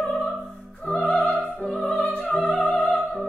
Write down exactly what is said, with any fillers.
(no speech)